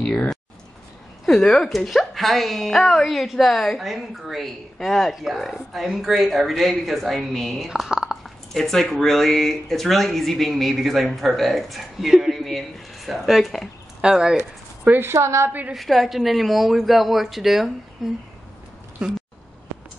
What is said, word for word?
here. Hello, Keisha. Hi. How are you today? I'm great. That's yeah, great. I'm great every day because I'm me. Haha. It's like really, it's really easy being me because I'm perfect. You know what I mean? So. Okay. All right. We shall not be distracted anymore. We've got work to do.